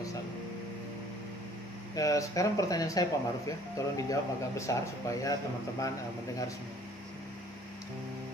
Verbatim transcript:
Sekarang pertanyaan saya Pak Maruf ya, tolong dijawab agak besar supaya teman-teman mendengar semua.